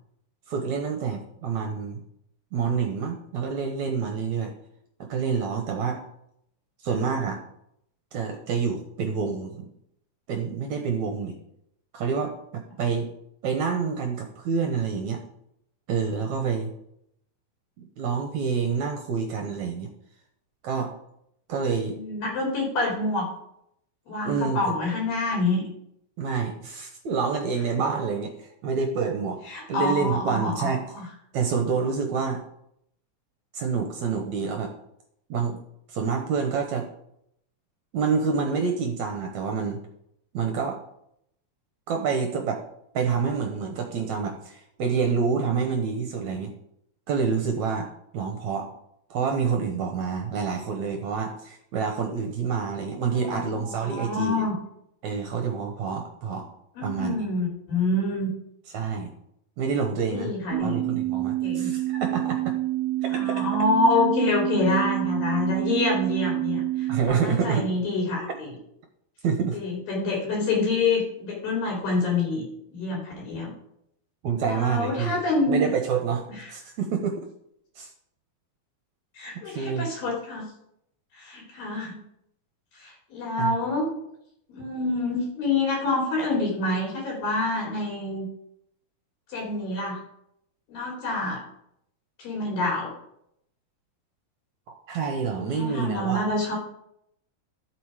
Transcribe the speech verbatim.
ฝึกเล่นตั้งแต่ประมาณมหนึ่งมั้งแล้วก็เล่นเล่นมาเรื่อยๆแล้วก็เล่นร้องแต่ว่าส่วนมากอ่ะจะจะอยู่เป็นวงเป็นไม่ได้เป็นวงนี่เขาเรียกว่าแบบไปไปนั่งกันกับเพื่อนอะไรอย่างเงี้ยเออแล้วก็ไปร้องเพลงนั่งคุยกันอะไรอย่างเงี้ยก็ก็เลยนักดนตรีเปิดหมวกวางกระป๋องไว้ข้างหน้าอย่างนี้ไม่ร้องกันเองในบ้านอะไรเงี้ยไม่ได้เปิดหมวกเล่นเล่นปันใช่แต่ส่วนตัวรู้สึกว่าสนุกสนุกดีแล้วแบบบางส่วนมากเพื่อนก็จะมันคือมันไม่ได้จริงจังอะแต่ว่ามันมันก็ก็ไปแบบไปทำให้เหมือนเหมือนกับจริงจังแบบไปเรียนรู้ทำให้มันดีที่สุดอะไรเงี้ยก็เลยรู้สึกว่าร้องเพราะเพราะว่ามีคนอื่นบอกมาหลายๆคนเลยเพราะว่าเวลาคนอื่นที่มาอะไรเงี้ยบางทีอัดลงสตอรี่ไอจีเนี่ยเออเขาจะบอกว่าเพราะเพราะประมาณนี้อืมใช่ไม่ได้หลงตัวเองนะเพราะมีคนอื่นบอกมาอ๋อโอเคโอเคได้ค่ะได้ได้เยี่ยมเยี่ยมเยี่ยมความตั้งใจนี้ดีค่ะดีดีเป็นเด็กเป็นสิ่งที่เด็กรุ่นใหม่ควรจะมีเยี่ยมค่ะเยี่ยมภูมิใจมากเลยที่ไม่ได้ไปชดเนาะไม่ได้ประชดค่ะค่ะแล้วอืมมีนักร้องคนอื่นอีกไหมถ้าเกิดว่าในเจนนี้ล่ะนอกจากทรีแมนดาวไทยเหรอไม่มีนะว่าน่าจะชอบ